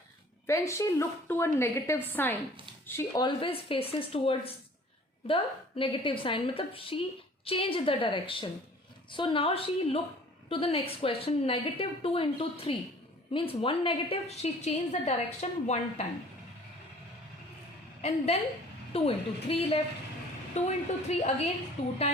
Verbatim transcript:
When she looked to a negative sign, she always faces towards the negative sign. Matlab she changed the direction. So now she looked to the next question. Negative two into three means one negative. She changed the direction one time. And then two into three left. two into three again two times.